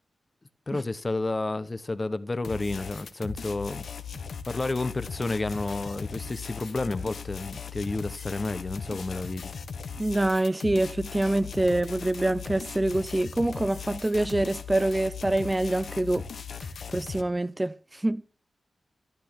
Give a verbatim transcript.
Però sei stata, sei stata davvero carina, cioè nel senso parlare con persone che hanno i tuoi stessi problemi a volte ti aiuta a stare meglio, non so come la vedi. Dai, sì, effettivamente potrebbe anche essere così. Comunque mi ha fatto piacere, spero che starai meglio anche tu prossimamente.